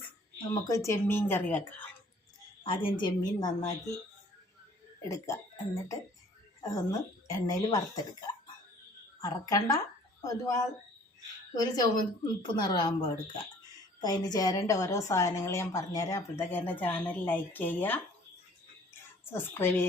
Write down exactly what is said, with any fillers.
നമുക്ക് ചെമ്മീൻ കറി വെക്കാം. ആദ്യം ചെമ്മീൻ നന്നാക്കി എടുക്കുക, എന്നിട്ട് അതൊന്ന് എണ്ണയിൽ വറുത്തെടുക്കുക. വറക്കണ്ട, ഒരു ഒരു ചുവപ്പ് നിറമാകുമ്പോൾ എടുക്കുക. അപ്പം അതിന് ചേരേണ്ട ഓരോ സാധനങ്ങൾ ഞാൻ പറഞ്ഞുതരാം. അപ്പോഴത്തേക്ക് എൻ്റെ ചാനൽ ലൈക്ക് ചെയ്യുക, സബ്സ്ക്രൈബ് ചെയ്യുക.